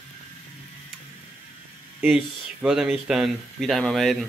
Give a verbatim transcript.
Ich würde mich dann wieder einmal melden.